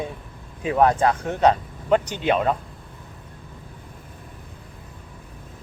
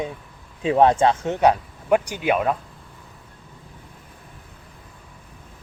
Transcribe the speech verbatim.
ที่ว่าจะคือกันเบิดทีเดียวเนาะ